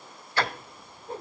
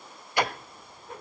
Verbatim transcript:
(no speech)